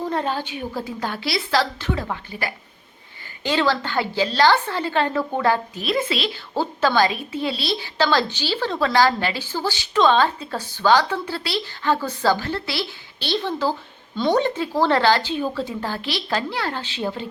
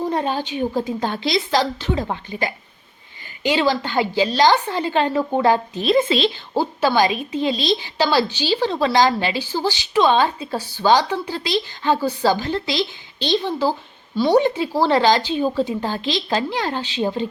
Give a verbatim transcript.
ಸಂಪೂರ್ಣ ರಾಜಯೋಗದಿಂದಾಗಿ ಸದೃಢವಾಗಲಿದೆ. ಇರುವಂತಹ ಎಲ್ಲ ಸಾಲಗಳನ್ನು ಕೂಡ ತೀರಿಸಿ ಉತ್ತಮ ರೀತಿಯಲ್ಲಿ ತಮ್ಮ ಜೀವನವನ್ನು ನಡೆಸುವಷ್ಟು ಆರ್ಥಿಕ ಸ್ವಾತಂತ್ರ್ಯತೆ ಹಾಗೂ ಸಬಲತೆ ಈ ಒಂದು ಮೂಲ ತ್ರಿಕೋನ ರಾಜಯೋಗದಿಂದಾಗಿ ಕನ್ಯಾ ರಾಶಿಯವರಿಗೆ